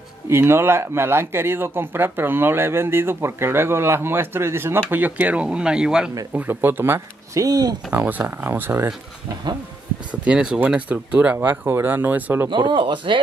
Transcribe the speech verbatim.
Y no la, me la han querido comprar, pero no la he vendido porque luego las muestro y dicen, no, pues yo quiero una igual. Uh, ¿lo puedo tomar? Sí. Vamos a, vamos a ver. Ajá. Esto tiene su buena estructura abajo, ¿verdad? No es solo por... No, o sea...